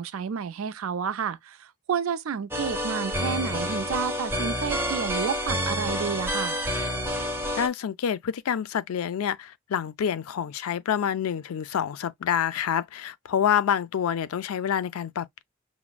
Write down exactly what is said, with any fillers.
ใช้ใหม่ให้เขาอะค่ะควรจะสังเกตนานแค่ไหนถึงจะตัดสินใจเปลี่ยนหรือว่าปรับอะไรดีอะค่ะการสังเกตพฤติกรรมสัตว์เลี้ยงเนี่ยหลังเปลี่ยนของใช้ประมาณหนึ่งถึงสองสองสัปดาห์ครับเพราะว่าบางตัวเนี่ยต้องใช้เวลาในการปรับ